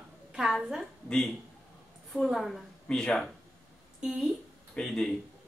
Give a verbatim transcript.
Casa. De. Fulana. Mijar. I. Peidei.